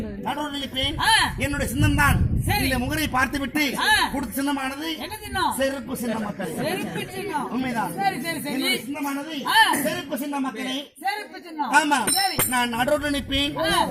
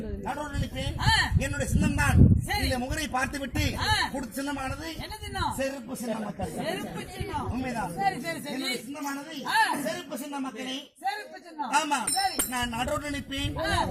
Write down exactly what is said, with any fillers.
நடுவர் நினைப்பேன். என்னுடைய சின்னம் தான். இந்த முகரை பார்த்து விட்டு கொடுத்த சின்னமானது செருப்பு சின்ன மக்கள். உண்மைதான். சின்னமானது செருப்பு சின்ன மக்களே. ஆமா, நான் நடுவர் நினைப்பேன்.